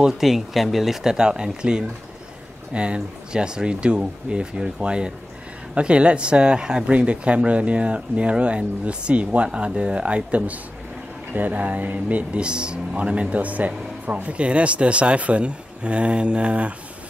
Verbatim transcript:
whole thing can be lifted out and cleaned and just redo if you require it. Okay, let's uh, I bring the camera near nearer and we'll see what are the items that I made this ornamental set from. Okay, that's the siphon, and uh,